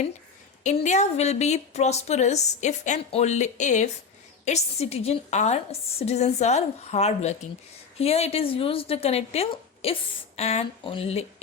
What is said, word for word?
India will be prosperous if and only if its citizens are citizens are hardworking. Here it is used the connective if and only